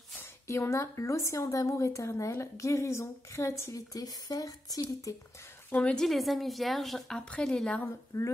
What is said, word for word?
Et on a l'océan d'amour éternel, guérison, créativité, fertilité. On me dit les amis vierges, après les larmes, le